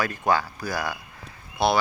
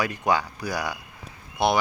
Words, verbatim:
ดีกว่าเพื่อพอ